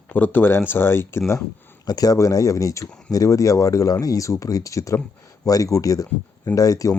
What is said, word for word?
പുറത്തു വരാൻ സഹായിക്കുന്ന അധ്യാപകനായി അഭിനയിച്ചു. നിരവധി അവാർഡുകളാണ് ഈ സൂപ്പർ ഹിറ്റ് ചിത്രം വാരിക്കൂട്ടിയത്. രണ്ടായിരത്തി